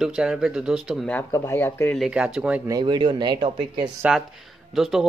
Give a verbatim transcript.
YouTube channel पे। तो दोस्तों मैं आपका भाई आपके लिए लेके आ चुका हूँ एक नई वीडियो नए टॉपिक के साथ। दोस्तों